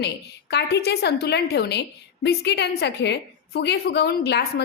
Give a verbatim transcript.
काठीचे संतुलन ठेवणे, बिस्किटांचा खेळ, फुगे फुगवून ग्लास